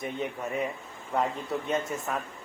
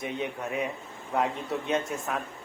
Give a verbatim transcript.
જઈએ ઘરે. વાગી તો ગયા છે સાત